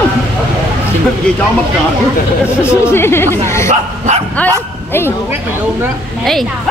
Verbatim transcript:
Gì cho mất rồi. Ê, ê.